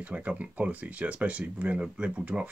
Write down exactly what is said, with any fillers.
kind of government policies yet, especially within the Liberal Democracy